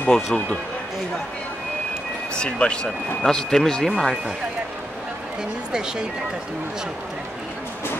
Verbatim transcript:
Bozuldu. Eyvah. Sil baştan. Nasıl, temiz değil mi Ayfer? Temiz de şey dikkatimi çekti.